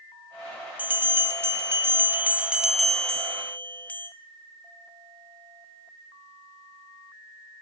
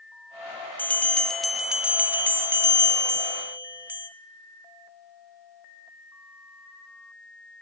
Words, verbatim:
(no speech)